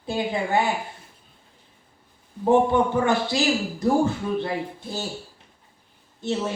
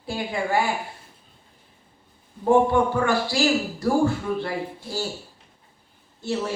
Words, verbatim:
Ти живеш, бо попросив душу зайти і